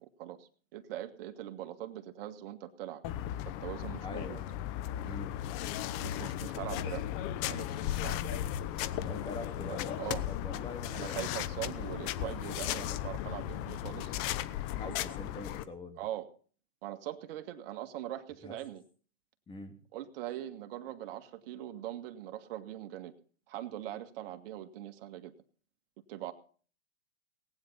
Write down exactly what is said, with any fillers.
وخلاص. جيت لعبت لقيت البلاطات بتتهز وانت بتلعب، فالتوازن مش موجود. ايوه بلعب براحتي. انت رحت بقى اه والله خايف اتصاب ولقيت واحد بيزقني مش بعرف العب جيم خالص. حاسس انت متصور. اه ما انا اتصبت كده كده، انا اصلا رايح كتفي تعبني. امم قلت هي نجرب ال عشرة كيلو الدمبل نرفرف بيهم جانبي. الحمد لله عرفت العب بيها والدنيا سهله جدا. بتبقى